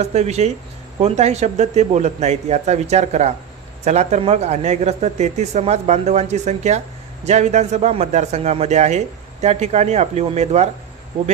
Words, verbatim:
विषयी कोणताही शब्द ते बोलत नाहीत याचा विचार करा. चला तर मग अन्यायग्रस्त तेहतीस समाज बांधवांची संख्या ज्या विधानसभा मतदारसंघामध्ये आहे त्या ठिकाणी आपले उमेदवार